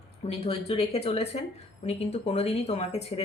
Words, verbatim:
উনি ধৈর্য রেখে চলেছেন, উনি কিন্তু কোনোদিনই তোমাকে ছেড়ে